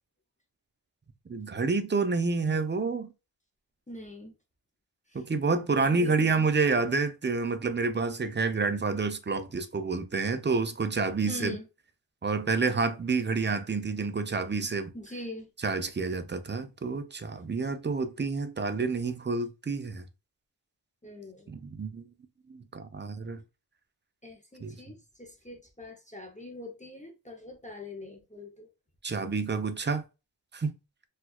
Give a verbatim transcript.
घड़ी तो नहीं है वो, नहीं। क्योंकि बहुत पुरानी घड़ियां मुझे याद है। त- मतलब मेरे पास एक है ग्रैंडफादर्स क्लॉक जिसको बोलते हैं, तो उसको चाबी से, हम्म। और पहले हाथ भी घड़ियां आती थी जिनको चाबी से जी। चार्ज किया जाता था। तो चाबियां तो होती हैं, ताले नहीं खोलती है। हम्म। हम्म, कार ऐसी की चीज जिसके पास चाबी होती है पर वो ताले नहीं खोलती। चाबी का गुच्छा।